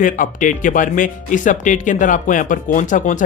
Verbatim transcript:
फिर अपडेट के बारे में, इस अपडेट के अंदर आपको यहाँ पर कौन सा कौन सा